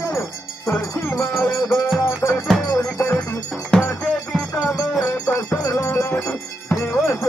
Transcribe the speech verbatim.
तुळशी माळ गोळा कर ठेवली करती माझे गीता मारे कसला लाटी दिवस